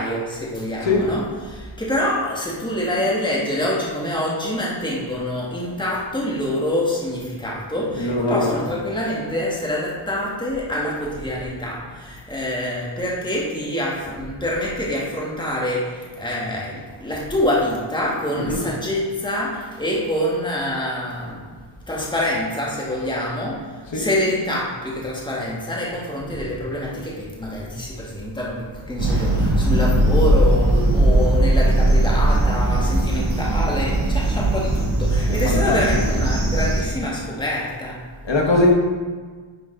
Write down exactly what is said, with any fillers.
se vogliamo, sì. no? Che però se tu le vai a rileggere oggi come oggi mantengono intatto il loro significato e possono tranquillamente essere adattate alla quotidianità, eh, perché ti aff- permette di affrontare eh, la tua vita con saggezza e con uh, trasparenza, se vogliamo, sì. serenità più che trasparenza nei confronti delle problematiche che magari ti si presentano, che ne so, sul lavoro o nella vita privata, sentimentale, cioè c'è un po' di tutto ed è stata veramente una grandissima scoperta. È una cosa